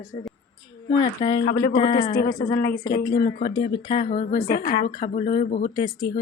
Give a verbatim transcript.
মোৰ এটাই খাবলৈ বহুত টেষ্টি হৈছে যেন লাগিছে কেটলি মুখত দিয়া পিঠা হৈ গৈছে আৰু খাবলৈও বহুত টেষ্টি